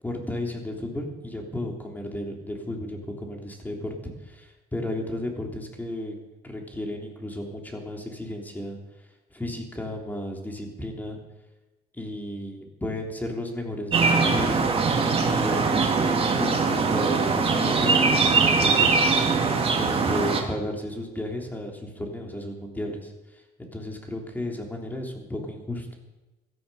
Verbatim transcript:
cuarta edición del fútbol y ya puedo comer del, del fútbol, ya puedo comer de este deporte. Pero hay otros deportes que requieren incluso mucha más exigencia física, más disciplina y pueden ser los mejores. Pagarse sus viajes a sus torneos, a sus mundiales. Entonces creo que de esa manera es un poco injusto.